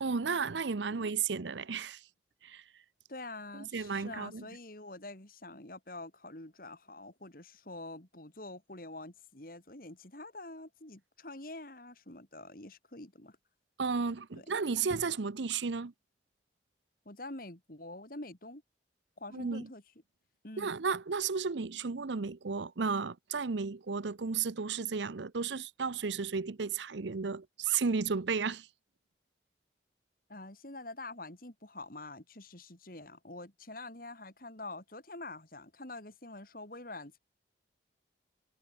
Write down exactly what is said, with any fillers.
哦，那那也蛮危险的嘞，对啊，风险是啊，蛮高的。所以我在想要不要考虑转行，或者是说不做互联网企业，做一点其他的啊自己创业啊什么的也是可以的嘛。嗯，对，那你现在在什么地区呢？我在美国，我在美东，华盛顿嗯，特区。嗯。那那那是不是美全部的美国呃，在美国的公司都是这样的，都是要随时随地被裁员的心理准备啊？呃，现在的大环境不好嘛，确实是这样。我前两天还看到，昨天吧，好像看到一个新闻说微软